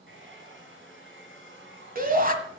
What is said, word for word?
(no speech)